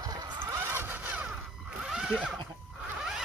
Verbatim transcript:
Yeah.